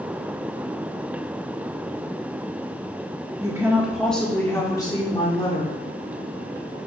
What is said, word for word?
You cannot possibly have received my letter.